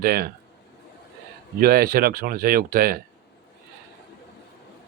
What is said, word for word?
हैं जो ऐसे लक्षण से युक्त है